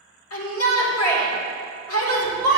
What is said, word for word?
I'm not afraid. I was born